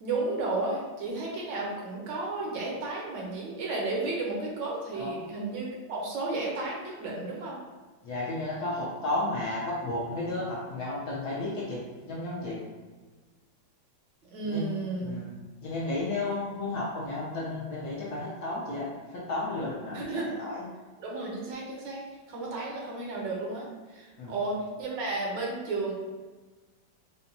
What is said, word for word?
Nhúng đồ á, chị thấy cái nào cũng có giải tán mà nhỉ? Ý là để viết được một cái code thì Ờ. hình như có một số giải tán nhất định, đúng hông? Và cái nó có thuật toán mà bắt buộc mấy đứa học công nghệ thông tin phải biết cái chị, giống giống chị. Nên Ừm. ừm, chị em nghĩ nếu muốn học công nghệ thông tin nên nghĩ chắc phải thích toán chị ạ, thích toán vừa lúc nào chắc giỏi. Đúng rồi, chính xác, chính xác, không có tán là không thể nào được luôn á. Ừm. Ủa, nhưng mà bên trường